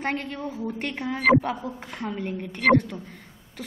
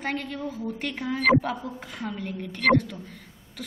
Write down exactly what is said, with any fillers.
बताएंगे कि वो होते कहाँ तो आपको कहाँ मिलेंगे। ठीक है दोस्तों, तो